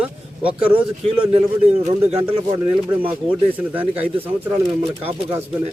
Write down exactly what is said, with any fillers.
ఒక్కరోజు క్యూలో నిలబడి రెండు గంటల పాటు నిలబడి మాకు ఓటేసిన దానికి ఐదు సంవత్సరాలు మిమ్మల్ని కాపు కాసుకునే